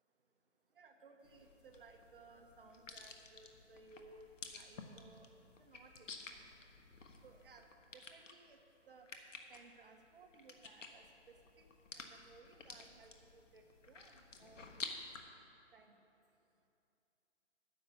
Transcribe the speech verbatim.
Yeah, totally. It's a, like a soundtrack with the you like uh, it's not it. So yeah, definitely it's the can transform you that a specific and the movie can help you get through all time.